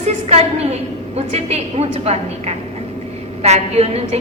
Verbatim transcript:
कोशिश करनी है, मुझे ते ऊंच पाने का भाग्यों